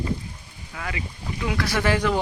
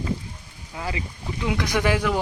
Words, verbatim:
अरे कुठून कसं जायचं